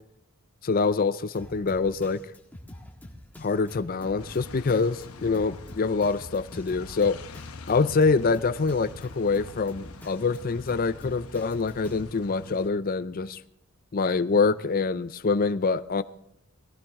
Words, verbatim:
So that was also something that was like harder to balance just because, you know, you have a lot of stuff to do. So I would say that definitely like took away from other things that I could have done. Like I didn't do much other than just my work and swimming, but um,